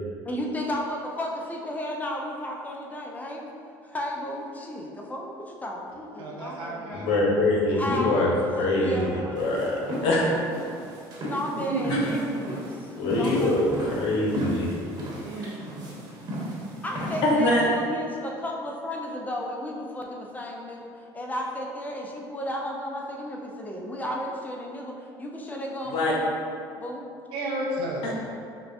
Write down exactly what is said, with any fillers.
And you think I want the fucking secret hair? Nah, we talked every day. Hey, hey, boo, shit. The fuck what you talking? Bruh, crazy. You are crazy, bruh. No, I'm dead. You are crazy. I said that a couple of Sundays ago, and we was fucking the same nigga. And I sat there, and she pulled out her gum. I said, give me a piece of that. We already share that nigga. You can share that gum. Like, boo. Erica.